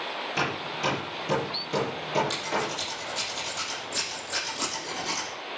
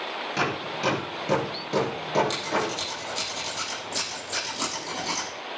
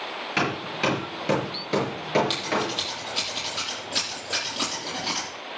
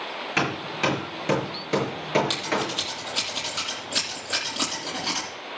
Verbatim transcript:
(no speech)